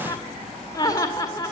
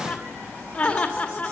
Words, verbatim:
(no speech)